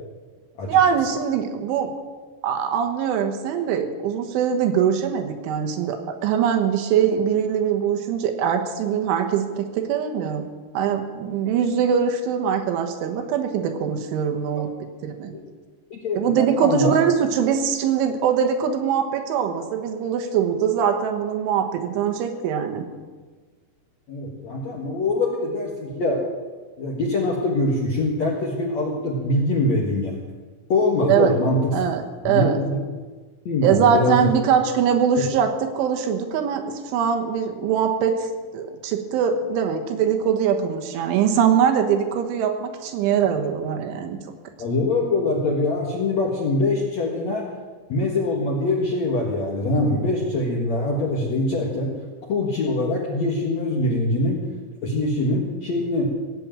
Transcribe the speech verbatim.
Açık. Yani şimdi bu anlıyorum seni de uzun süredir de görüşemedik yani şimdi hemen bir şey biriyle bir buluşunca ertesi gün herkesi tek tek aramıyorum. Yani yüz yüze görüştüğüm arkadaşlarıma tabii ki de konuşuyorum ne olup bittiğini. Bir E kere bu bunu dedikoducuların anlamak. suçu. Biz şimdi o dedikodu muhabbeti olmasa biz buluştuğumuzda zaten bunun muhabbeti dönecekti yani. Evet, yani tamam, o olabilir dersin ki ya, ya geçen hafta görüşmüşüm, ertesi gün alıp da bilgi mi vereyim yani? O olmaz, Evet, o mantıksız. evet, evet. E Bilmiyorum, biraz zaten birkaç güne buluşacaktık, konuşurduk ama şu an bir muhabbet çıktı. Demek ki dedikodu yapılmış yani. İnsanlar da dedikodu yapmak için yer arıyorlar yani çok kötü. acılı oluyorlar tabii ya. Şimdi bak, şimdi beş çayına meze olma diye bir şey var yani. Tamam mı? Beş çayında arkadaşlar içerken cookie olarak Yeşim Özbirinci'nin Yeşim'in şeyini